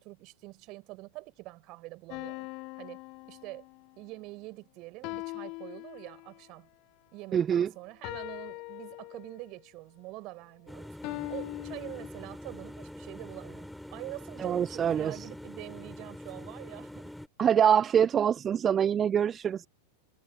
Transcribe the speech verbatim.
oturup içtiğimiz çayın tadını tabii ki ben kahvede bulamıyorum. Hani işte yemeği yedik diyelim, bir çay koyulur ya akşam yemekten sonra, hemen onun biz akabinde geçiyoruz, mola da vermiyoruz. O çayın mesela tadını hiçbir şeyde bulamıyorum. Ay nasıl Doğru söylüyorsun. Bir demleyeceğim şu an var ya. Hadi afiyet olsun sana. Yine görüşürüz.